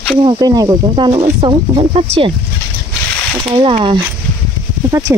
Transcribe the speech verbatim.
Thế nhưng mà cây này của chúng ta nó vẫn sống, vẫn phát triển. Cái là nó phát triển